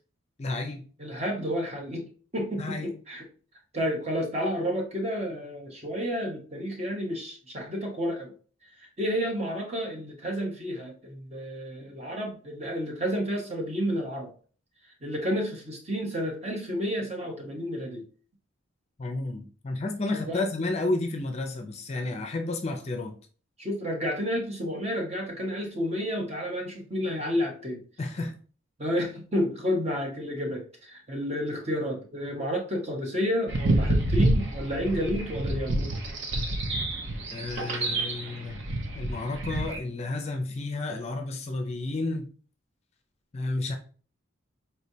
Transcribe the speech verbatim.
ده حقيقي. الهبد هو الحل. ده حقيقي. طيب خلاص، تعالى اقربك كده شويه بالتاريخ، يعني مش مش هحدفك ورا قوي. ايه هي المعركه اللي اتهزم فيها ال- العرب، اللي اللي اتهزم فيها الصليبيين من العرب، اللي كانت في فلسطين سنه ألف ومية وسبعة وثمانين ميلاديه؟ مم. انا حاسس ان انا شوف خدتها بقى، زمان قوي دي في المدرسه، بس يعني احب اسمع اختيارات. شوف رجعتني ألف وسبعمية، رجعتك انا ألف ومية، وتعالى بقى نشوف مين اللي هيعلي على التاني. خد معاك الإجابات. ال- الاختيارات: معركة القادسية ولا حطين ولا عين جالوت ولا اليرموك؟ آه، المعركه اللي هزم فيها العرب الصليبيين، آه، مش